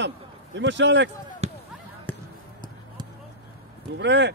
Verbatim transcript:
Имаш, Алекс! Добре!